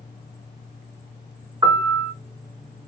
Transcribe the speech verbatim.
(no speech)